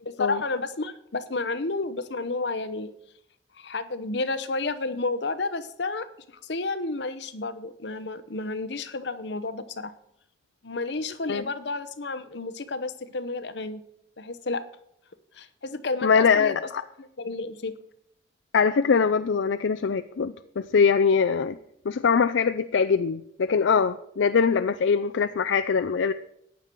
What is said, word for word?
بصراحة آه. أنا باسمع باسمع عنه وباسمع إن هو يعني حاجة كبيرة شوية في الموضوع ده، بس أنا شخصيًا ما ليش برضه ما ما ما عنديش خبرة في الموضوع ده بصراحة، ما ليش خُلْق إمم. برضه أقعد أسمع موسيقى بس كده من غير أغاني، باحس لأ، باحس الكلمات ما أصلًا هي أنا بتأثّر أكتر من الموسيقى. على فكرة أنا برضه أنا كده شبهِك برضه، بس يعني موسيقى عمر خيرت دي بتعجبني، لكن آه، نادرًا لمّا تلاقيني ممكن أسمع حاجة كده من غير